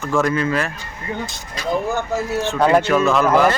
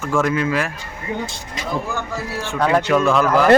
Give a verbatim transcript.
गर्मी में शूटिंग चल रहा बा।